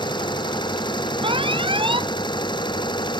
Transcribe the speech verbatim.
(no speech)